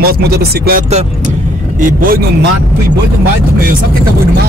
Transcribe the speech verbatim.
Moto, muita bicicleta e boi no mato, e boi no mato mesmo. Sabe o que é boi no mato?